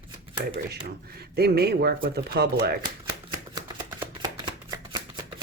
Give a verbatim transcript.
vibrational. They may work with the public.